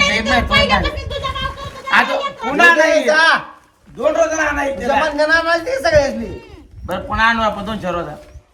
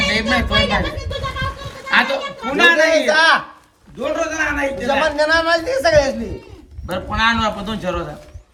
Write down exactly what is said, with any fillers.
आता पुन्हा नाही दोन रोज नाही सगळ्यांनी बरं पुन्हा आणू आपण दोन चार रोज